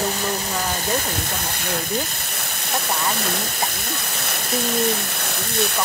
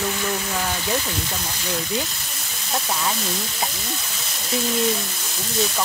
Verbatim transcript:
luôn luôn giới thiệu cho mọi người biết tất cả những cảnh thiên nhiên cũng như